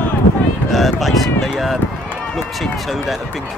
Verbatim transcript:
uh, basically uh, looked into that have been